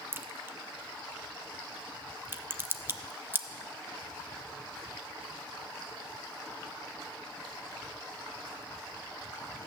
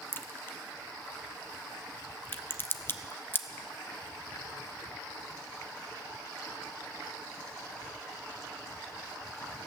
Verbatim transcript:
(no speech)